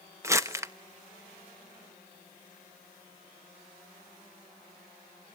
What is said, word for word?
(no speech)